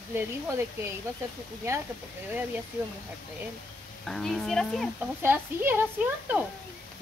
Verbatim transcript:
le dijo de que iba a ser su cuñada, que porque yo ya había sido mujer de él. Ah. Y si era cierto, o sea, sí, era cierto.